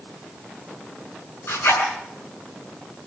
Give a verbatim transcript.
(no speech)